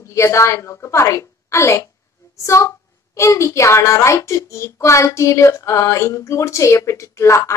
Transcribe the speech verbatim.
തുല്യത എന്നൊക്കെ പറയും അല്ലെ. സോ എന്തൊക്കെയാണ് റൈറ്റ് ടു ഈക്വാലിറ്റിയിൽ ഇൻക്ലൂഡ് ചെയ്യപ്പെട്ടിട്ടുള്ള